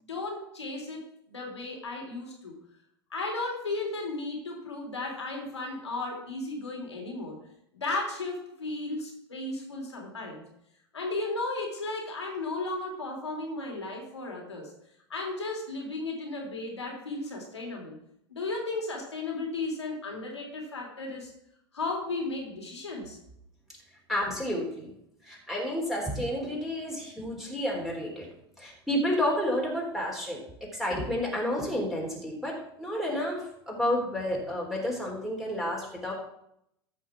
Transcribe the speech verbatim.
don't chase it the way I used to. I don't feel the need to prove that I'm fun or easygoing anymore. That shift feels peaceful sometimes. And you know, it's like I'm no longer performing my life for others. I'm just living it in a way that feels sustainable. Do you think sustainability is an underrated factor is how we make decisions? Absolutely. I mean, sustainability is hugely underrated. People talk a lot about passion, excitement, and also intensity, but not enough about whe- uh, whether something can last without